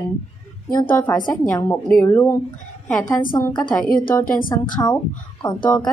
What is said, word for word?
Nhưng tôi phải xác nhận một điều luôn, Hà Thanh Xuân có thể yêu tôi trên sân khấu, còn tôi có